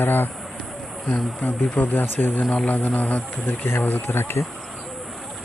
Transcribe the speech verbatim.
যারা বিপদে আছে যেন আল্লাহ যেন তাদেরকে হেফাজতে রাখে।